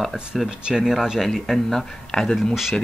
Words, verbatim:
السبب الثاني راجع لأن عدد المشتركين